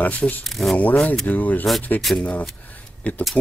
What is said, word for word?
Now what I do is I take and uh, get the